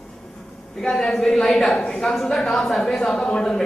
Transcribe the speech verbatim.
because that is very lighter. It comes to the top surface of the molten metal.